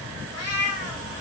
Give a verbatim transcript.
(no speech)